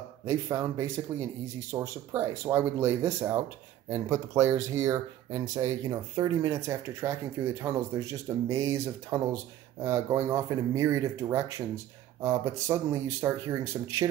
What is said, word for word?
they found basically an easy source of prey. So I would lay this out and put the players here and say, you know, thirty minutes after tracking through the tunnels, there's just a maze of tunnels uh, going off in a myriad of directions. Uh, but suddenly you start hearing some chitter